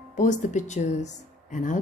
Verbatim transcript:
Post the pictures and I'll